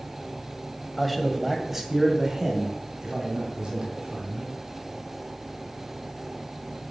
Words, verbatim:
I should have lacked the spirit of a hen if I had not presented it finally.